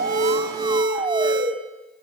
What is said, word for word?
(no speech)